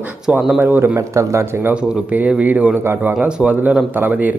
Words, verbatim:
So அந்த மாதிரி ஒரு மெத்தட் தான் வச்சுங்களா. ஸோ ஒரு பெரிய வீடு ஒன்று காட்டுவாங்க. ஸோ அதில் நம்ம தளபதி